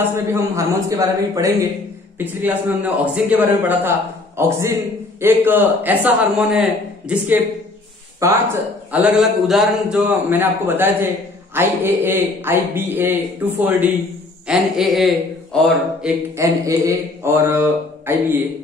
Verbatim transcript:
Class में भी हम हार्मोन्स के बारे में भी पढ़ेंगे। पिछली क्लास में हमने ऑक्सिन के बारे में पढ़ा था। ऑक्सिन एक ऐसा हार्मोन है जिसके पांच अलग अलग उदाहरण जो मैंने आपको बताए थे, आई ए ए, आई B A, to four D, N A ए और एक एन ए ए और आई बी ए।